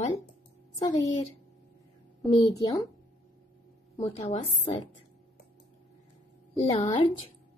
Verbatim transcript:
صغير، medium متوسط، large